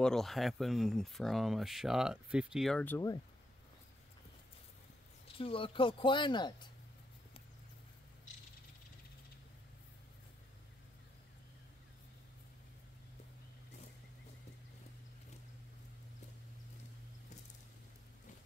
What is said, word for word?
what'll happen from a shot fifty yards away. To a coconut.